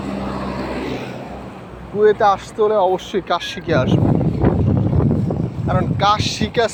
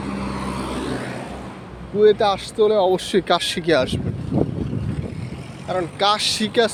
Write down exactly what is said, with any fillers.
কুয়েতে আসতে হলে অবশ্যই কাজ শিখে আসবে, কারণ কাজ শিখা